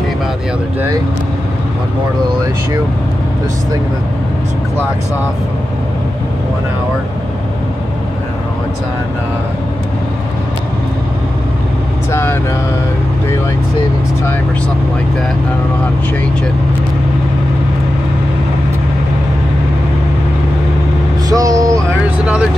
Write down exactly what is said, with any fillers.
Came on the other day. One more little issue. This thing that clocks off one hour. I don't know, it's on uh, it's on uh, daylight savings time or something like that. I don't know how to change it. So there's another